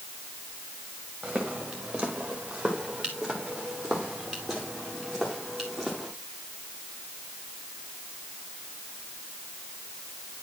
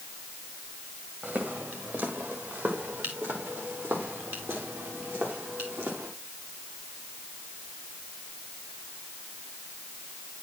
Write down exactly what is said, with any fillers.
(no speech)